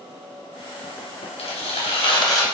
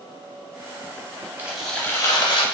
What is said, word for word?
(no speech)